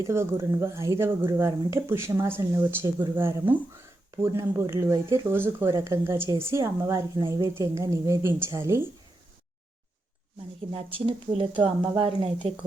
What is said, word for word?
ఐదవ గురు ఐదవ గురువారం అంటే పుష్యమాసంలో వచ్చే గురువారము పూర్ణం బూరెలు అయితే రోజుకో రకంగా చేసి అమ్మవారికి నైవేద్యంగా నివేదించాలి. మనకి నచ్చిన పూలతో అమ్మవారిని అయితే